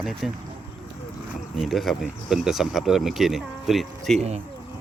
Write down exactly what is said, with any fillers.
นิดนึงนี่ด้วยครับนี่เป็นแต่สัมผัสด้วยเมื่อกี้นี่ตัวนี้ที่